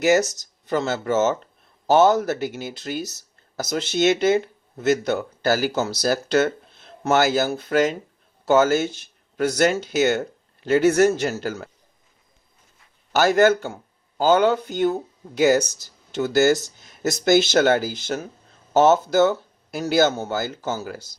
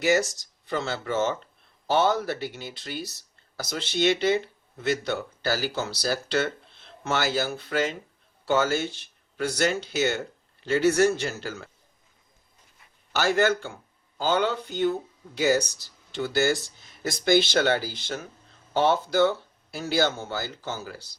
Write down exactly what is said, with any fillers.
guests from abroad, all the dignitaries associated with the telecom sector, my young friend, college present here, ladies and gentlemen. I welcome all of you guests to this special edition of the India Mobile Congress.